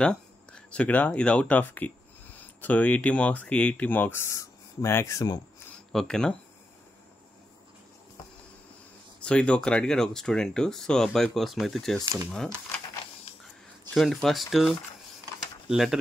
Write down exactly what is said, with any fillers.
So ఇక్కడ ఇది out ఆఫ్కి, so eighty మార్క్స్కి ఎయిటీ మార్క్స్ మ్యాక్సిమం, ఓకేనా. సో ఇది ఒకరు అడిగాడు ఒక స్టూడెంట్, సో అబ్బాయి కోసం అయితే చేస్తున్నా. చూడండి, ఫస్ట్ లెటర్